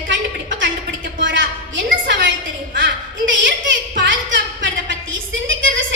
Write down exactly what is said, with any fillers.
கண்டுபிடிப்ப கண்டுபிடிக்க போறா. என்ன சவால் தெரியுமா? இந்த இயற்கை பாதுகாப்பதை பத்தி சிந்திக்கிறது